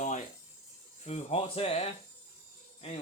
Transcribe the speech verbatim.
Rồi, phừ họ sẽ